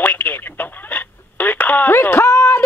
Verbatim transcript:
Wicked. Ricardo. Ricardo.